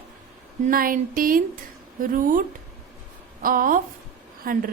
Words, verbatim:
nineteenth root of one hundred.